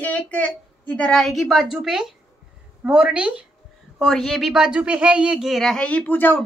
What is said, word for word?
एक इधर आएगी बाजू पे मोरनी और ये भी बाजू पे है, ये घेरा है, ये पूजा